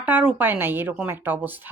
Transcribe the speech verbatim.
হাঁটার উপায় নাই, এরকম একটা অবস্থা।